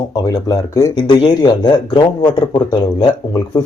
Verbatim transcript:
அவைலபிளா இருக்கு. இந்த ஏரியால கிரவுண்ட் வாட்டர் பொறுத்த அளவுல உங்களுக்கு